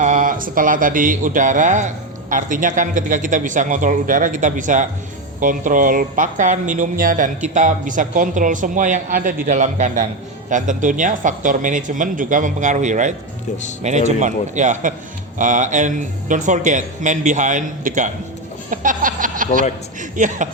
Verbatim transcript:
Uh, setelah tadi udara, artinya kan ketika kita bisa kontrol udara, kita bisa kontrol pakan, minumnya, dan kita bisa kontrol semua yang ada di dalam kandang. Dan tentunya faktor manajemen juga mempengaruhi, right? Yes. Manajemen, ya. Yeah. Uh, and don't forget, man behind the gun. Correct. Yeah.